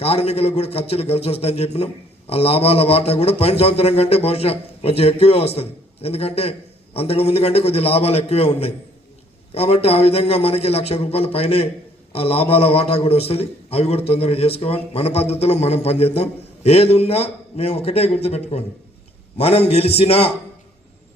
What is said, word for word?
కార్మికులకు కూడా ఖర్చులు కలిసి వస్తాయని చెప్పినాం. ఆ లాభాల వాటా కూడా పైన సంవత్సరం కంటే బహుశా కొంచెం ఎక్కువే వస్తుంది, ఎందుకంటే అంతకు ముందు కంటే కొద్ది లాభాలు ఎక్కువే ఉన్నాయి. కాబట్టి ఆ విధంగా మనకి లక్ష రూపాయల పైనే ఆ లాభాల వాటా కూడా వస్తుంది. అవి కూడా తొందరగా చేసుకోవాలి. మన పద్ధతిలో మనం పనిచేద్దాం. ఏది ఉన్నా మేము ఒకటే గుర్తుపెట్టుకోండి, మనం గెలిచినా